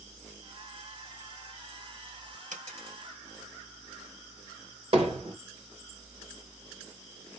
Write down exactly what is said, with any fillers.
(no speech)